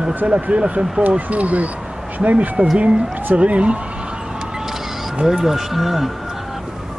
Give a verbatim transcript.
אני רוצה להקריא לכם פה שוב שני מכתבים קצרים. רגע, שנייה.